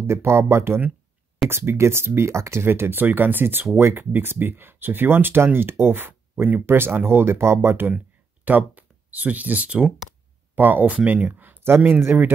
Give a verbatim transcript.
the power button, Bixby gets to be activated. So you can see it's wake Bixby. So if you want to turn it off, when you press and hold the power button, tap switch this to power off menu. That means every time